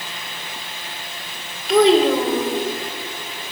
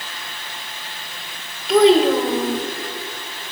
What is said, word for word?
Puyo.